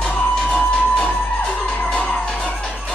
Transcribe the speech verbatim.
(no speech)